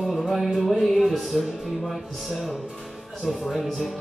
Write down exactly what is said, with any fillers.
Right away to certainly wipe the cell. So forensic